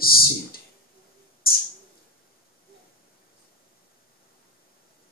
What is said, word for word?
seed.